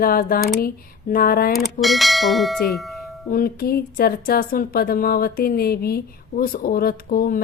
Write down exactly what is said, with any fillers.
राजधानी नारायणपुर पहुँचे। उनकी चर्चा सुन पद्मावती ने भी उस औरत को